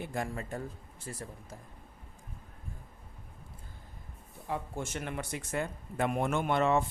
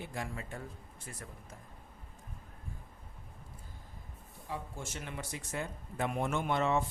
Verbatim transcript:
Gun metal उसी से बनता है। तो अब क्वेश्चन नंबर सिक्स है, द मोनोमर ऑफ